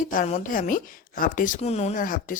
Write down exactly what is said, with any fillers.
তার মধ্যে আমি হাফ টিস্পুন নুন আর হাফ টিস্পুন